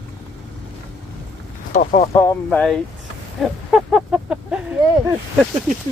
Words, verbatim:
Oh, mate. Yes.